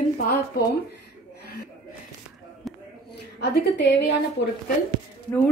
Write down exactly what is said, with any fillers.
பார்ப்போம். அதுக்கு தேவையான பொருட்கள் நூல்